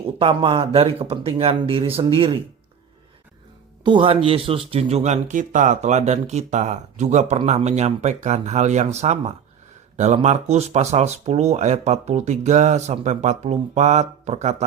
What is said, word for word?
utama dari kepentingan diri sendiri. Tuhan Yesus, junjungan kita, teladan kita, juga pernah menyampaikan hal yang sama. Dalam Markus pasal sepuluh ayat empat puluh tiga sampai empat puluh empat, perkataan